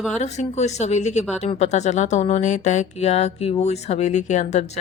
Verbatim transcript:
जब आरव सिंह को इस हवेली के बारे में पता चला तो उन्होंने तय किया कि वो इस हवेली के अंदर